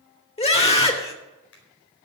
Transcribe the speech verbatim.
(no speech)